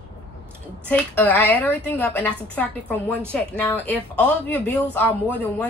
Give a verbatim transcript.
take uh, I add everything up and I subtract it from one check. Now if all of your bills are more than one